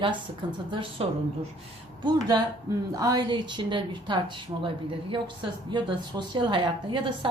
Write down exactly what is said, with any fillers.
Biraz sıkıntıdır, sorundur. Burada aile içinde bir tartışma olabilir. Yoksa ya da sosyal hayatta ya da